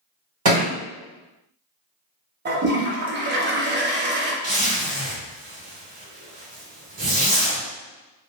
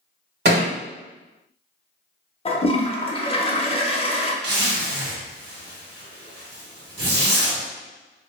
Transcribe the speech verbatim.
(no speech)